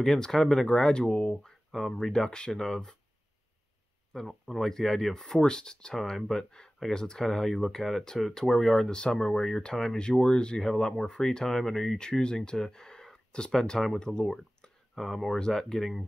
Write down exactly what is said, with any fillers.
Again, it's kind of been a gradual um, reduction of, I don't, I don't like the idea of forced time, but I guess it's kind of how you look at it, to, to where we are in the summer, where your time is yours, you have a lot more free time, and are you choosing to, to spend time with the Lord? Um, or is that getting